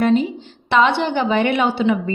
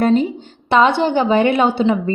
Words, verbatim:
కానీ తాజాగా వైరల్ అవుతున్న